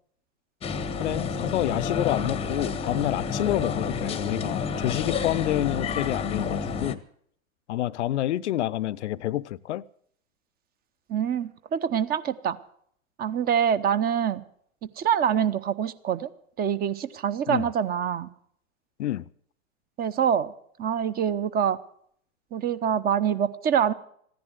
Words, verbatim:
그래, 사서 야식으로 안 먹고 다음날 아침으로 먹으면 돼. 우리가 조식이 포함되어 있는 호텔이 아니어가지고 아마 다음날 일찍 나가면 되게 배고플걸? 음, 그래도 괜찮겠다. 아, 근데 나는 이치란 라면도 가고 싶거든? 근데 이게 이십사 시간 응, 하잖아. 응. 그래서, 아, 이게 우리가, 우리가 많이 먹지를 않